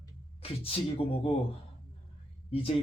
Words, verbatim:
규칙이고 뭐고 이제